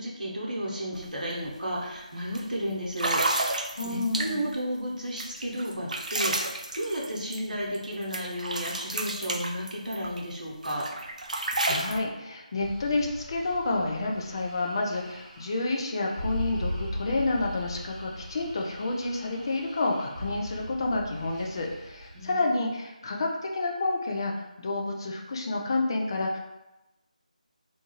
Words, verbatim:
正直どれを信じたらいいのか迷ってるんです。ネットの動物しつけ動画ってどうやって信頼できる内容や指導者を見分けたらいいんでしょうか。はい、ネットでしつけ動画を選ぶ際はまず獣医師や公認ドッグトレーナーなどの資格がきちんと表示されているかを確認することが基本です。さらに科学的な根拠や動物福祉の観点から